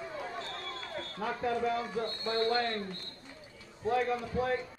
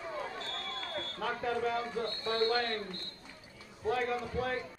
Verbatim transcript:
Knocked out of bounds by Lang. Flag on the play.